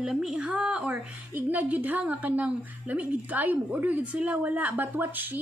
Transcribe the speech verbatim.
lami ha or ignag yun ha nga kanang lami gid kaayo mo order gid sila wala but what she